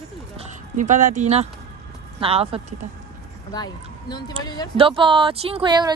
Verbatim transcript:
Di patatina? No, fottita. Vai, non ti voglio vedere. Dopo cinque euro